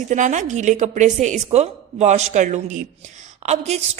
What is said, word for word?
इतना ना गीले कपड़े से इसको वॉश कर लूँगी। अब ये